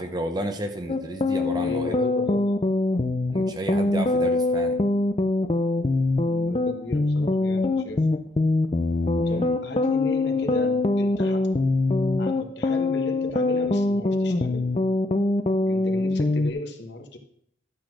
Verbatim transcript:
فكرة والله أنا شايف إن التدريس دي عبارة عن موهبة، مش أي حد يعرف يدرس فعلا. موهبة كبيرة بصراحة، يعني شايف. طب هات لي مهنة كده أنت ح- كنت حابب اللي أنت تعملها بس ما عرفتش تعملها، أنت كان نفسك تبقى إيه بس ما عرفتش.